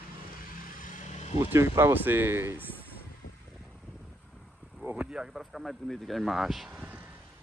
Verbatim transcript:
Curtinho aqui pra vocês. Vou rodear aqui pra ficar mais bonito aqui a imagem.